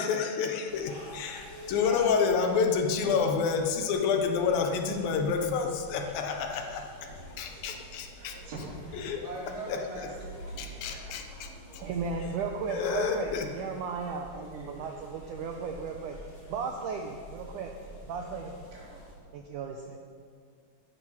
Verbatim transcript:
Tomorrow morning, I'm going to chill off. At six o'clock in the morning, I've eaten my breakfast. Amen. Real quick, real quick. Jeremiah, and then back to Victor, real quick, real quick. Boss lady, real quick. Boss lady. Thank you, Holy Spirit.